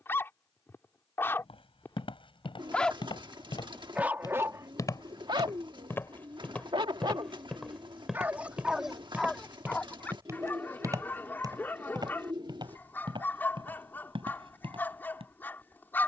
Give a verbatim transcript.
(no speech)